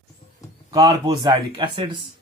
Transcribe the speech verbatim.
carboxylic acids.